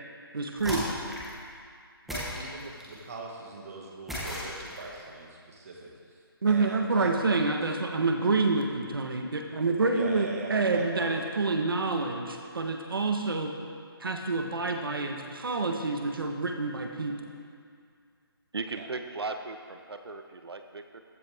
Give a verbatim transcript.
It was crude. The policies and those rules are specific. Okay, that's what I'm saying. That's what I'm agreeing with you, Tony. I'm agreeing yeah, with yeah, Ed yeah. that it's pulling knowledge, but it also has to abide by its policies, which are written by people. You can pick flat food from pepper if you like, Victor.